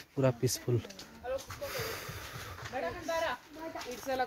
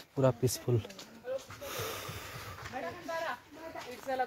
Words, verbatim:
पूरा पीसफुल।